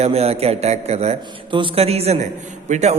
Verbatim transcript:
में आके अटैक कर रहा है, तो उसका रीजन है बेटा